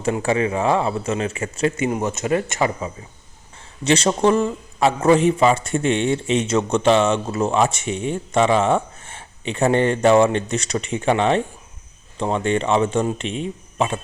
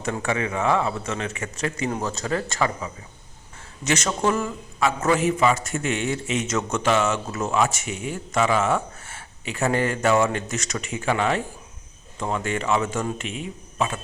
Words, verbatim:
আবেদনকারীরা আবেদনের ক্ষেত্রে তিন বছরের ছাড় পাবে। যে সকল আগ্রহী প্রার্থীদের এই যোগ্যতাগুলো আছে তারা এখানে দেওয়া নির্দিষ্ট ঠিকানায় তোমাদের আবেদনটি পাঠাতে